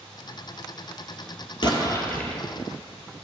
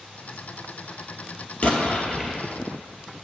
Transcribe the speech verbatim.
(no speech)